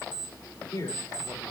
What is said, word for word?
Here, what